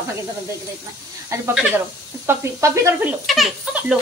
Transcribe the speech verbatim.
इधर देख रहे इतना। अरे पप्पी करो, पप्पी पप्पी करो फिर लो लो